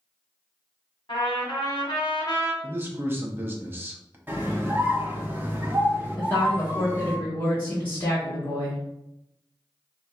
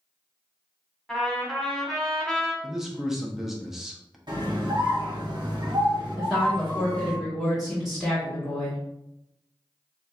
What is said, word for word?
This gruesome business. The thought of a forfeited reward seemed to stagger the boy.